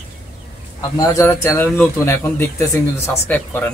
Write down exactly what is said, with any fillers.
আপনারা যারা চ্যানেলে নতুন এখন দেখতেছেন কিন্তু সাবস্ক্রাইব করেন